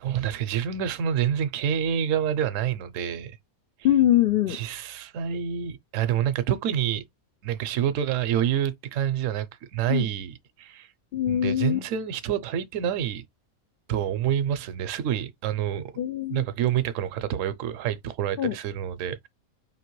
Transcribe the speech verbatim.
そうなんですけど、自分がその全然経営側ではないので、うんうんうん。実際、あ、でもなんか特になんか仕事が余裕って感じじゃなく、なうん。いんで、全然人は足りてないとは思いますね。すぐに、あの、うん。なんか業務委託の方とかよく入ってこられたりはい。するので、